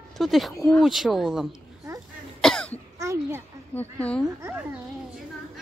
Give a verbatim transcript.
Тут их куча, Улам.